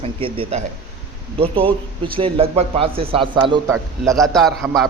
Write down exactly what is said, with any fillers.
संकेत देता है। दोस्तों, पिछले लगभग पाँच से सात सालों तक लगातार हम आप